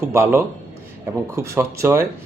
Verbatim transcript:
খুব ভালো এবং খুব স্বচ্ছ হয়।